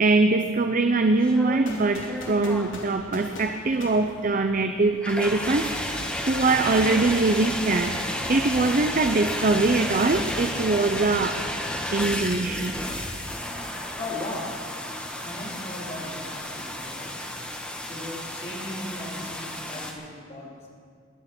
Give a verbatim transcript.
and discovering a new world, but from the perspective of the Native Americans who are already living there. It wasn't a discovery at all, it was a invention. Oh wow. I didn't know that was so the same movie continues to fascinate me about this.